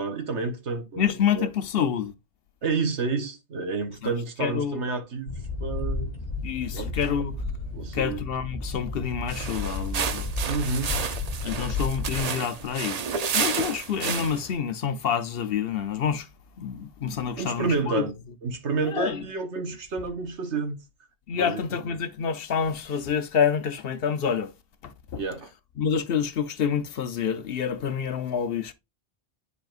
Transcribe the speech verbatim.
e também é importante. Neste momento é por saúde. É isso, é isso. É importante estarmos quero... também ativos para... Isso, quero, quero tornar-me que sou um bocadinho mais saudável. Uhum. Então estou um bocadinho virado para aí. Mas eu acho que é mesmo assim, são fases da vida, não é? Nós vamos começando a gostar das coisas. Vamos experimentando é. E é o que vamos gostando, é o que vamos fazendo. E há tanta coisa que nós gostávamos de fazer, se calhar nunca experimentamos. Olha, yeah. Uma das coisas que eu gostei muito de fazer, e era para mim era um hobby